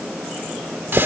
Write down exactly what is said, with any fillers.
(no speech)